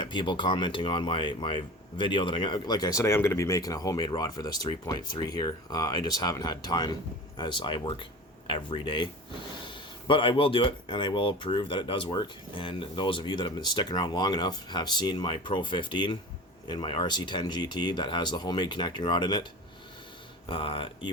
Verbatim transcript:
people commenting on my, my video that I, like I said, I am going to be making a homemade rod for this three point three here. Uh, I just haven't had time as I work every day. But I will do it, and I will prove that it does work. And those of you that have been sticking around long enough have seen my Pro fifteen in my R C ten G T that has the homemade connecting rod in it. Uh,